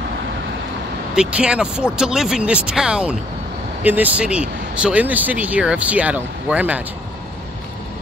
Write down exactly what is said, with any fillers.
They can't afford to live in this town, in this city. So in the city here of Seattle, where I'm at,